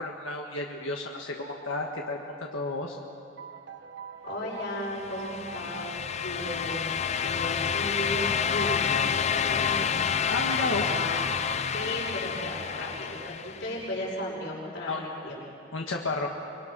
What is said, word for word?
Carolina, un día lluvioso, no sé cómo estás, qué tal, cómo está todo vos. Hola, ¿cómo estás? Bien, bien aquí, Ah, mira vos. sí, pero mira, rapidito, aquí estoy, después ya se abrió otra vez Ah, un, el tiempo. un chaparrón.